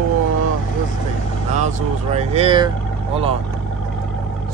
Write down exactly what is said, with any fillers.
Let's see. Nozzles right here. Hold on.